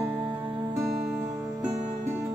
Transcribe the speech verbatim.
(no speech)